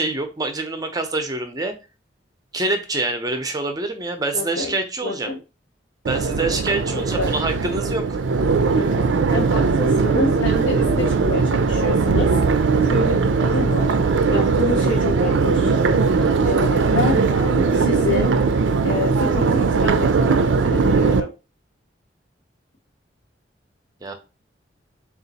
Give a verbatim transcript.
şey yok. Cebimde makas taşıyorum diye. Kelepçe yani, böyle bir şey olabilir mi ya? Ben sizden şikayetçi olacağım. Ben sizden şikayetçi olacağım. Buna hakkınız yok. Hem haklısınız hem de üstte çıkmaya çalışıyorsunuz. Yaptığınız şey çok yanlış. Ben size e, ya